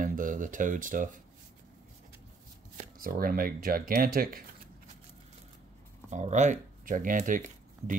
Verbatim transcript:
and the, the toad stuff. So we're going to make gigantic. All right, gigantic D